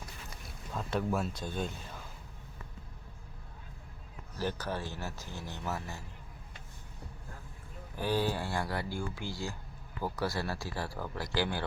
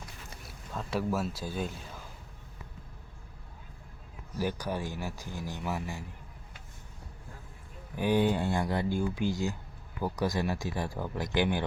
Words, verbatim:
ફાટક બંધ છે, જોઈ લો. દેખાતી નથી એની માને. એ અહીંયા ગાડી ઊભી છે, ફોકસ નથી થતો આપણે કેમેરો